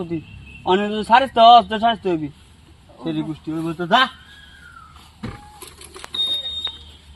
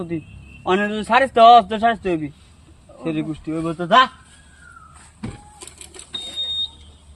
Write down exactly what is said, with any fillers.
অনেক সারিস তো তো সারিস তো হবি শরীর পুষ্টি হইব তো যা